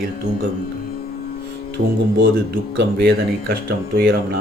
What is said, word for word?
தூங்குங்கள். தூங்கும்போது துக்கம், வேதனை, கஷ்டம், துயரம்